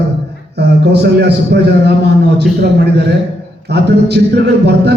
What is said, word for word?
ಕೌಸಲ್ಯ ಸುಪ್ರಜಾ ರಾಮ ಅನ್ನೋ ಚಿತ್ರ ಮಾಡಿದ್ದಾರೆ. ಆ ಥರದ ಚಿತ್ರಗಳು ಬರ್ತಾ